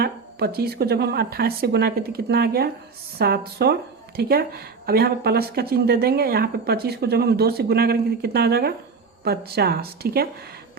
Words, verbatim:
पच्चीस को जब हम अट्ठाईस से गुना करते कितना आ गया सात सौ, ठीक है। अब यहाँ पे प्लस का चिन्ह दे देंगे, यहाँ पे पच्चीस को जब हम दो से गुना करेंगे तो कितना आ जाएगा पचास, ठीक है।